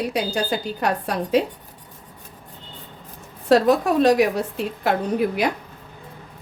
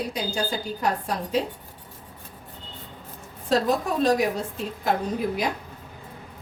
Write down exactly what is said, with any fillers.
त्यांच्यासाठी खास सांगते. सर्व खवलं व्यवस्थित काढून घेऊया.